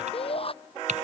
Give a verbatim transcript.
(no speech)